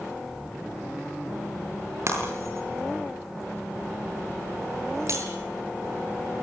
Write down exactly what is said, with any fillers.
(no speech)